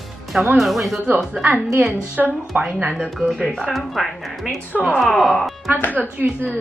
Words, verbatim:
小梦有人问你说，这首是暗恋申淮南的歌，对吧？申淮南，没错。没错，他这个剧是